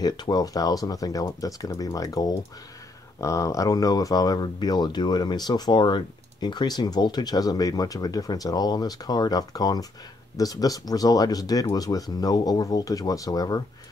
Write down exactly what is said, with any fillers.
hit twelve thousand. I think that, that's going to be my goal. Uh, I don't know if I'll ever be able to do it. I mean, so far, increasing voltage hasn't made much of a difference at all on this card. I've gone, this, this result I just did was with no overvoltage whatsoever.